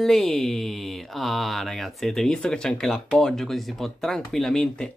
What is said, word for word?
Le... Ah ragazzi, avete visto che c'è anche l'appoggio, così si può tranquillamente